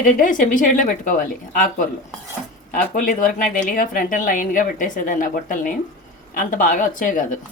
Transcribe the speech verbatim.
ఏంటంటే సెమీ షేడ్లో పెట్టుకోవాలి ఆకుకూరలు. ఆకుకూరలు ఇదివరకు నాకు తెలియక ఫ్రంట్ అండ్ లైన్గా పెట్టేసేదాన్ని ఆ బుట్టల్ని, అంత బాగా వచ్చేవి కాదు.